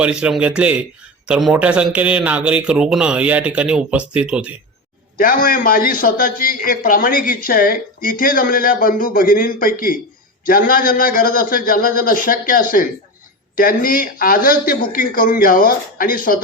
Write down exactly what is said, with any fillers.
परिश्रम घेतले तर मोठ्या संख्येने नागरिक रुग्ण या ठिकाणी उपस्थित होते। त्यामुळे माझी स्वतःची एक प्रामाणिक इच्छा आहे, इथे जमलेल्या बंधू भगिनींपैकी ज्यांना ज्यांना गरज असेल, ज्यांना ज्यांना शक्य असेल त्यांनी आजच ते बुकिंग करून घ्यावं आणि स्वतः